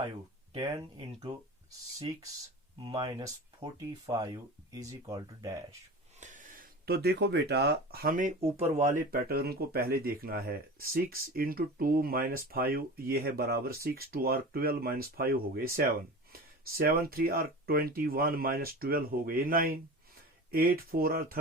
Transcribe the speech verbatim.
five. ten into six minus forty-five is equal to dash. तो देखो बेटा, हमें ऊपर वाले पैटर्न को पहले देखना है. Six into two minus five, ये है बराबर six. To are twelve minus five हो गए seven. Seven three are twenty one minus twelve हो गए नाइन. Eight four are